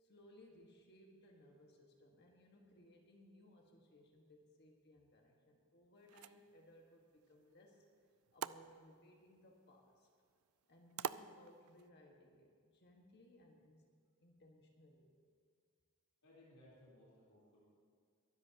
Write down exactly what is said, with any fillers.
slowly reshape the nervous system and you know creating new association with safety and connection. Over time, adulthood become less about repeating the past and more about rewriting it gently and in- intentionally. I think that's the most hopeful.